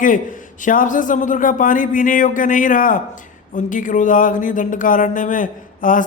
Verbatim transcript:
के शाप से समुद्र का पानी पीने योग्य नहीं रहा। उनकी क्रोधाग्नि दंडकारण्य में